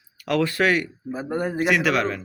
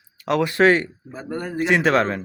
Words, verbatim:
অবশ্যই চিনতে পারবেন।